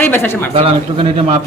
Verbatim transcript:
এই বেশ আসে মাপ দাঁড়ান একটুখানি এটা মাপ